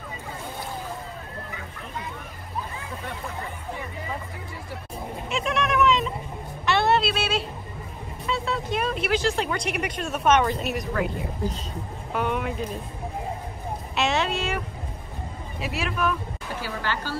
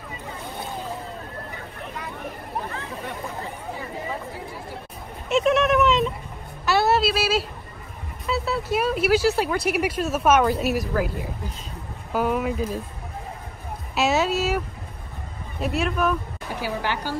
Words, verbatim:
It's another one. I love you, baby. That's so cute. He was just like, we're taking pictures of the flowers, and he was right here. Oh my goodness. I love you. You're beautiful. Okay, we're back on